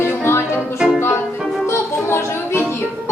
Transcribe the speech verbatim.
матінку шукати. Хто поможе у біді?